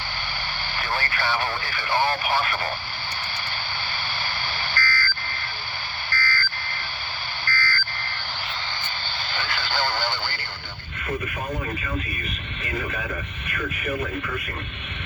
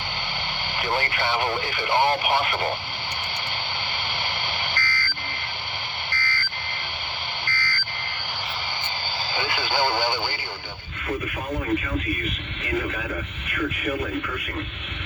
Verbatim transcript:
Delay travel if at all possible. This is NOAA Weather Radio for the following counties in Nevada: Churchill and Pershing.